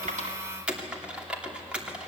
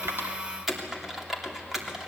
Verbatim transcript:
(no speech)